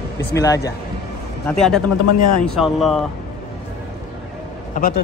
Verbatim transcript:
Bismillah aja. Nanti ada teman-temannya insya Allah. Apa tuh?